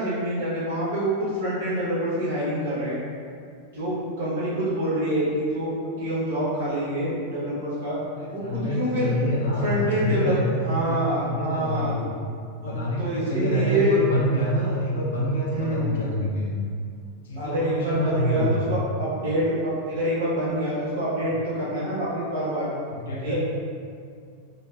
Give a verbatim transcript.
Same नहीं जाते, वहाँ पे वो खुद फ्रंट एंड डेवलपर्स की हायरिंग कर रहे हैं। जो कंपनी खुद बोल रही है कि जो कि हम जॉब खा लेंगे डेवलपर्स का, वो खुद बनाने क्यों तो फिर चाहिए ना, फ्रंट एंड उसके डेवलप। पहले हाँ बनाने तो हाँ। चाहिए। अब बनाने तो तो चाहिए ना, एक इसीलिए बार बन गया ना, एक बार बन गया तो फिर हम क्या करेंगे? चीज़ें अगर एक बार फंक्शन बन गया तो होगी। उसको अपडेट अप, अगर एक बार बन गया तो उसको अपडेट भी तो करना है ना वापस बार बार। अपडेट कर एक